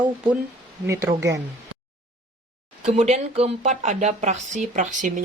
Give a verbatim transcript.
ataupun nitrogen. Kemudian keempat ada praksi-praksi minyak